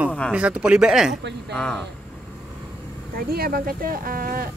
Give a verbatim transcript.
Ha. Ni satu polybag eh? Oh, polybag. Ha. Tadi abang kata uh,